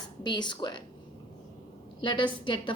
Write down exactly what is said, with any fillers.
b square. Let us get the